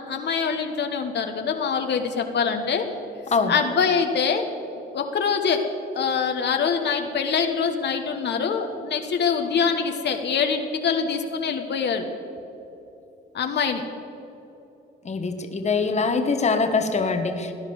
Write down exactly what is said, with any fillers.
అమ్మాయి వాళ్ళ ఇంట్లోనే ఉంటారు కదా మామూలుగా అయితే చెప్పాలంటే. అవును. అబ్బాయి అయితే ఒక్కరోజే ఆ రోజు నైట్ పెళ్ళైన రోజు నైట్ ఉన్నారు. నెక్స్ట్ డే ఉద్యానికి ఏడింటికల్లా తీసుకుని వెళ్ళిపోయాడు అమ్మాయిని. ఇది చ- ఇది ఇలా అయితే చాలా కష్టం అండి.